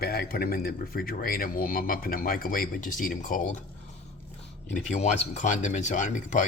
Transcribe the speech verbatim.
bag, put them in the refrigerator, warm them up in the microwave, but just eat them cold. And if you want some condiments on them, you can probably